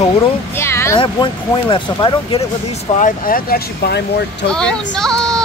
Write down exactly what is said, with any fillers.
total. Yeah. And I have one coin left, so if I don't get it with these five, I have to actually buy more tokens. Oh no!